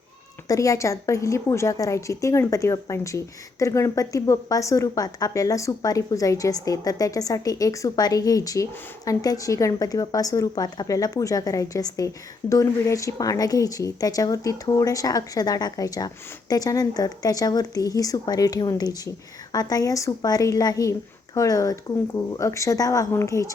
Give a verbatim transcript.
तर याच्यात पहिली पूजा करायची ती गणपती बाप्पांची. तर गणपती बाप्पा स्वरूपात आपल्याला सुपारी पुजायची असते. तर त्याच्यासाठी एक सुपारी घ्यायची आणि त्याची गणपती बाप्पा स्वरूपात आपल्याला पूजा करायची असते. दोन विड्याची पानं घ्यायची, त्याच्यावरती थोड्याशा अक्षदा टाकायच्या, त्याच्यानंतर त्याच्यावरती ही सुपारी ठेवून द्यायची. आता या सुपारीलाही हळद, कुंकू, अक्षदा वाहून घ्यायची.